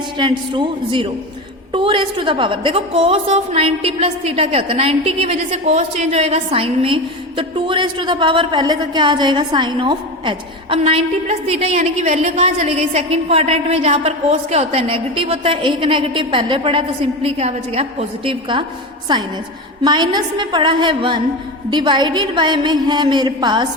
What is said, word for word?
Tends to zero. To raise to the power, देखो cos of ninety plus theta क्या होता है, ninety की वजह से cos चेंज होएगा साइन में, तो to raise to the power पहले तो क्या आ जाएगा साइन ऑफ h। अब नाइन्टी प्लस थीटा यानी कि वैल्यू कहाँ चली गई, सेकंड क्वाड्रेंट में, जहां पर cos क्या होता है नेगेटिव होता है, एक नेगेटिव पहले पड़ा तो सिंपली क्या बच गया पॉजिटिव का साइन h। माइनस में पड़ा है वन, डिवाइडेड बाय में है मेरे पास